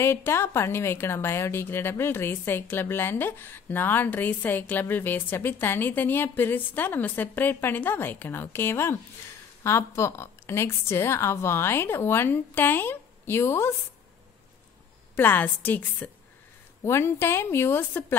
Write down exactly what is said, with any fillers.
பண்ணி வைக்கணும். Biodegradable, recyclable and நான் ரீசைக்கிளபிள் வேஸ்ட் அப்படி தனித்தனியாக பிரித்து தான் நம்ம செப்பரேட் பண்ணி தான் வைக்கணும். ஓகேவா? அப்போ next avoid one time use plastics. One time use